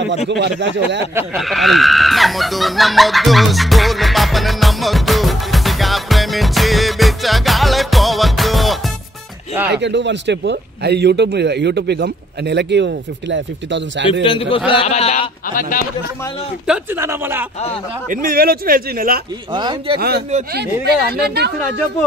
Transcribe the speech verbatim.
బతుకు వరదాచోలే నమ్మదు నమ్మదు స్కూల్ పాపను నమ్మదు పిచ్చిగా ప్రేమించి బిచ్చగాలైపోవద్దు. I can do one step. I YouTube YouTube become నెలకి fifty fifty thousand salary. ఎందుకు వస్తది? అబద్ధం అబద్ధం వచ్చినా నమలా ఎనిమిది వేలు వచ్చినా నెల ఏం చేసి ఎనిమిది వచ్చి నేను అన్నం తీస్తున్నా చెప్పు.